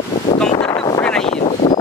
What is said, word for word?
कमतरता कुठे नाही आहे.